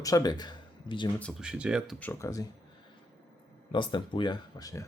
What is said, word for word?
Przebieg. Widzimy, co tu się dzieje tu przy okazji. Następuje właśnie